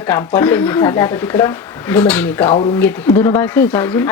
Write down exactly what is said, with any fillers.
काम पडले झाले आता तिकडं धुणं का आवरून घेते. धुणं बाकी का अजून?